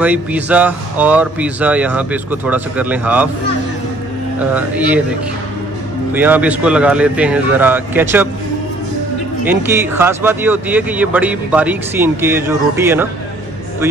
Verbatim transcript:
भाई पिज़्ज़ा और पिज़्ज़ा यहाँ पे इसको थोड़ा सा कर लें हाफ। आ, ये देखिए, तो यहाँ पे इसको लगा लेते हैं ज़रा केचप। इनकी ख़ास बात ये होती है कि ये बड़ी बारीक सी इनकी जो रोटी है ना,